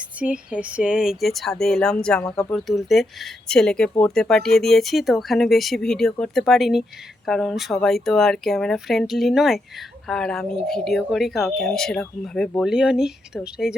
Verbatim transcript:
এসছি এসে এই যে ছাদে এলাম জামা কাপড় তুলতে, ছেলেকে পড়তে পাঠিয়ে দিয়েছি। তো ওখানে বেশি ভিডিও করতে পারিনি, কারণ সবাই তো আর ক্যামেরা ফ্রেন্ডলি নয়, আর আমি ভিডিও করি কাউকে আমি সেরকমভাবে বলিও নি। তো সেই